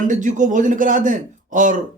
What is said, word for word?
पंडित जी को भोजन करा दें और